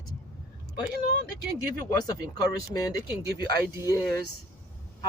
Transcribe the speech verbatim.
But you know, they can give you words of encouragement. They can give you ideas